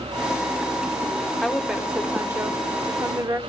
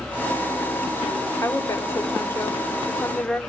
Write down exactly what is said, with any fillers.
I will bet for Tanjo. It's on the